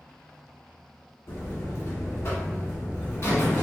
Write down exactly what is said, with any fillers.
(no speech)